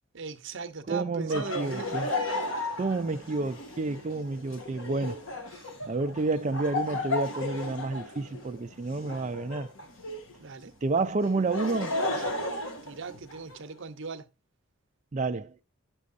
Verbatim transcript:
Exacto, estaba ¿Cómo me pensando lo mismo. equivoqué? ¿Cómo me equivoqué? ¿Cómo me equivoqué? Bueno, a ver, te voy a cambiar una, te voy a poner una más difícil porque si no me vas a ganar. Dale, ¿Te va a Fórmula uno? tirá que tengo un chaleco antibala. Dale.